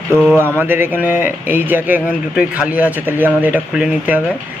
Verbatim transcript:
তো আমাদের এখানে এই জায়গায় এখানে দুটোই খালি আছে, তাহলে আমাদের এটা খুলে নিতে হবে।